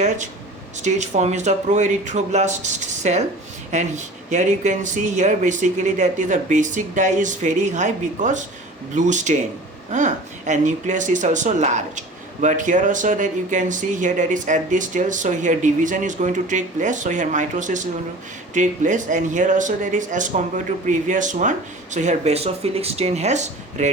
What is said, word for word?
stage form is the pro-erythroblast cell, and here you can see here basically that is the basic dye is very high because blue stain, uh, and nucleus is also large. But here also that you can see here that is at this stage, so here division is going to take place, so here mitosis is going to take place, and here also that is as compared to previous one, so here basophilic stain has red